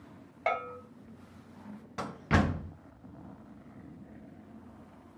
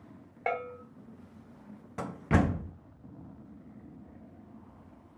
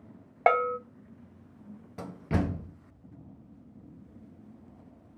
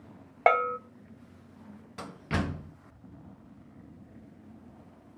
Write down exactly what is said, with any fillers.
(no speech)